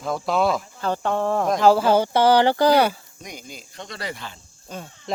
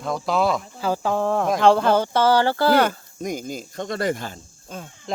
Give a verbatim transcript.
เผาตอเผาตอเผาเผาตอแล้วก็นี่นี่เขาก็ได้ถ่าน